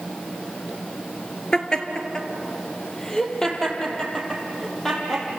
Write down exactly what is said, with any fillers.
(no speech)